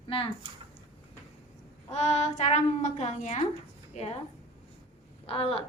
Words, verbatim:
Nah, uh, cara memegangnya ya, kalau